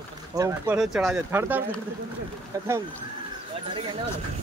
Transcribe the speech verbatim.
और ऊपर से चढ़ा जाए, खत्म।